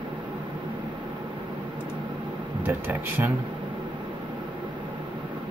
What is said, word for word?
detection,